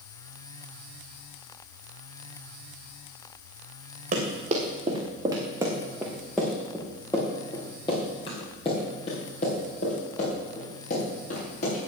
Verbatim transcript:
(no speech)